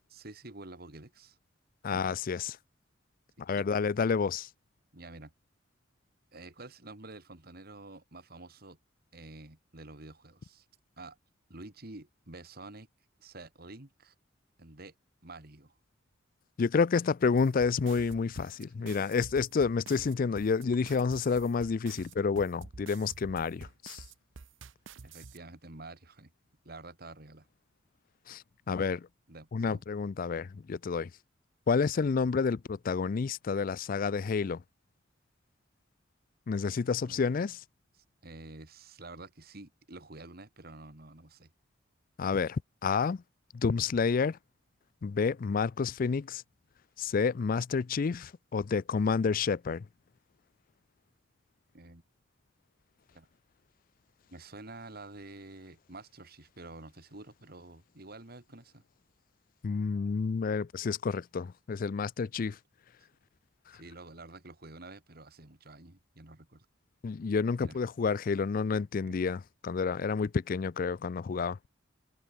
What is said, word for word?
Sí, sí, por la Pokédex. Así es. Sí. A ver, dale, dale vos. Ya, mira. Eh, ¿cuál es el nombre del fontanero más famoso eh, de los videojuegos? A. Luigi B. Sonic. C. Link. D. Mario. Yo creo que esta pregunta es muy, muy fácil. Mira, esto, esto me estoy sintiendo. Yo, yo dije, vamos a hacer algo más difícil, pero bueno, diremos que Mario. Efectivamente, Mario. La verdad estaba regalada. A ver, De- una pregunta, a ver, yo te doy. ¿Cuál es el nombre del protagonista de la saga de Halo? ¿Necesitas opciones? es- la verdad que sí, lo jugué alguna vez, pero no, no, no sé. A ver, A. Doomslayer, B. Marcus Phoenix, C. Master Chief o D. Commander Shepard. Eh, Me suena la de Master Chief, pero no estoy seguro, pero igual me voy con esa. Mm, eh, pues sí es correcto, es el Master Chief. Sí, lo- la verdad que lo jugué una vez, pero hace muchos años, ya no recuerdo. Yo nunca Ya, pude jugar Halo, no, no entendía cuando era, era muy pequeño, creo, cuando jugaba.